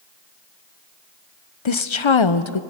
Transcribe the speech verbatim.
This child with